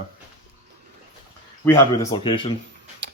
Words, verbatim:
We happy with this location?